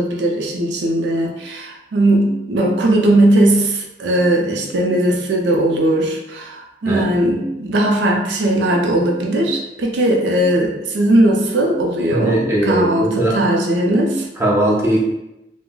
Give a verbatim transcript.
olabilir işin içinde. Hımm, böyle kuru domates, eee, işte, mezesi de olur. Evet. Yani daha farklı şeyler de olabilir. Peki, eee, sizin nasıl Şimdi, oluyor eee, kahvaltı burada tercihiniz? kahvaltıyı